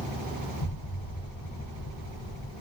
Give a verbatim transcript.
(no speech)